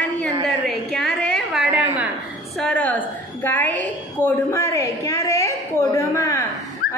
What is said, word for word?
ની અંદર રહે, ક્યાં રહે? વાડામાં. સરસ. ગાય કોઢમાં રહે, ક્યાં રહે? કોઢમાં.